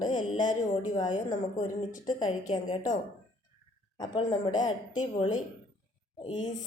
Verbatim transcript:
എല്ലാവരും ഓടി വായോ, നമുക്ക് ഒരുമിച്ചിട്ട് കഴിക്കാം കേട്ടോ. അപ്പോൾ നമ്മുടെ അടിപൊളി ഈസി